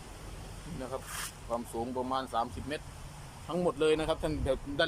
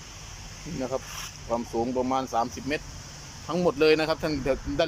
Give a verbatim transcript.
นะครับความสูงประมาณสามสิบเมตรทั้งหมดเลยนะครับท่านด้าน